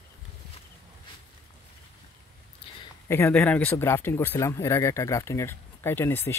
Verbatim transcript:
এখানে দেখেন আমি কিছু গ্রাফটিং করছিলাম, এর আগে একটা গ্রাফটিং এর কাইটা নিচ্ছি